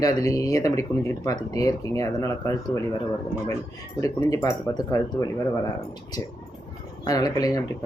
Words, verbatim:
அதுலேயே தான் இப்படி குனிஞ்சிக்கிட்டு பார்த்துக்கிட்டே இருக்கீங்க. அதனால் கழுத்து வலி வர வருது. மொபைல் இப்படி குனிஞ்சு பார்த்து பார்த்து கழுத்து வலி வர வர ஆரம்பிச்சிச்சு. அதனால் பிள்ளைங்க அப்படி